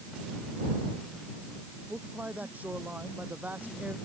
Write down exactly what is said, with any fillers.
We'll supply that shoreline by the vast air